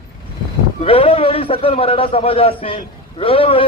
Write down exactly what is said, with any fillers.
वेळोवेळी सकल मराठा समाज असतील, वेळोवेळी